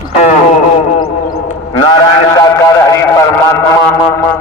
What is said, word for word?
तो नारायण साकार हरि परमात्मा